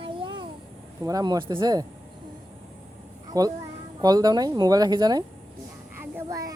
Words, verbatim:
তোমার আম্মু আসতেছে? কল কল দাও নাই? মোবাইল রাখি জানাই?